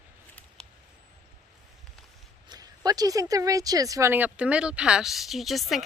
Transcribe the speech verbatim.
What do you think the ridge is running up the middle, Pat? Do you just think